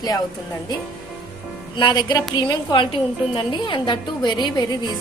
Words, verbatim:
Play అవుతుందండి. నా దగ్గర ప్రీమియం క్వాలిటీ ఉంటుందండి and that to very very reasonable.